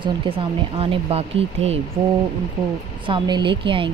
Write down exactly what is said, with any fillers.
जो उनके सामने आने बाकी थे वो उनको सामने लेके आएंगे।